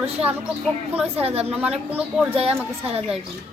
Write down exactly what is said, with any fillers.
সে আমাকে কখনোই ছাড়া যাবে না, মানে কোনো পর্যায়ে আমাকে ছাড়া যাইবে না।